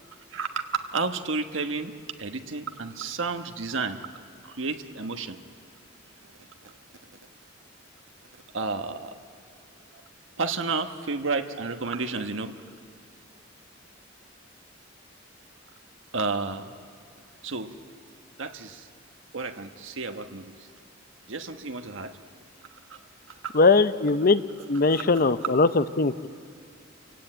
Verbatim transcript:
How storytelling, editing, and sound design create emotion. Uh, personal favorites and recommendations, you know. Uh, so that is what I can say about movies. Is there something you want to add? Well, you made mention of a lot of things.